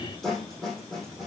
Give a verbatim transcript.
(no speech)